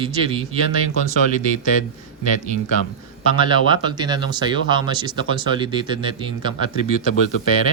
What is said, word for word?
subsidiary, yan na yung consolidated net income. Pangalawa, pag tinanong sa'yo, how much is the consolidated net income attributable to parent?